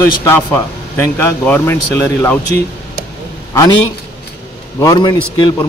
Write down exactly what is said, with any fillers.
staff तांकां government salary लावची आनी गव्हर्मेंट स्केल